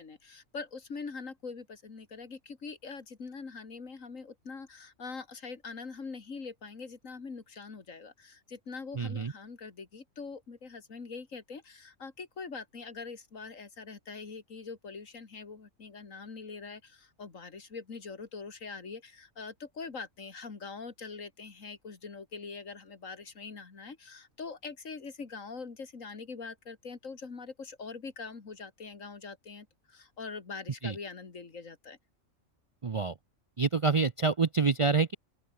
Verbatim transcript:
है। पर उसमें नहाना कोई भी पसंद नहीं करेगा क्योंकि अ, जितना नहाने में हमें उतना अ, शायद आनंद हम नहीं ले पाएँगे जितना हमें नुकसान हो जाएगा, जितना वो हुँ, हमें हुँ। हार्म कर देगी। तो मेरे हस्बैंड यही कहते हैं अ, कि कोई बात नहीं, अगर इस बार ऐसा रहता है ये कि जो पॉल्यूशन है वो हटने का नाम नहीं ले रहा है और बारिश भी अपनी ज़ोरों-तोरों से आ रही है, अ, तो कोई बात नहीं, हम गाँव चल लेते हैं कुछ दिनों के लिए अगर हमें बारिश में ही नहाना है। तो एक से जैसे गाँव जैसे जाने की बात करते हैं तो जो हमारे कुछ और भी काम हो जाते हैं, गाँव जाते हैं तो और बारिश का जी। भी आनंद ले लिया जाता है। वॉव! ये तो काफ़ी अच्छा उच्च विचार है कि